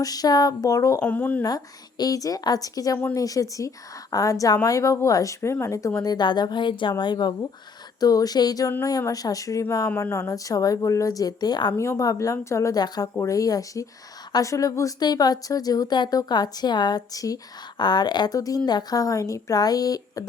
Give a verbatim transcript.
সমস্যা বড় অমন না। এই যে আজকে যেমন এসেছি, জামাইবাবু আসবে, মানে তোমাদের দাদা ভাইয়ের জামাইবাবু, তো সেই জন্যই আমার শাশুড়ি মা, আমার ননদ সবাই বলল যেতে। আমিও ভাবলাম চলো দেখা করেই আসি। আসলে বুঝতেই পারছো, যেহেতু এত কাছে আছি আর এতদিন দেখা হয়নি, প্রায়